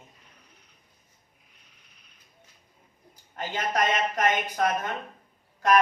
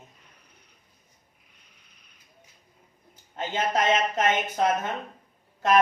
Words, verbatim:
यातायात का एक साधन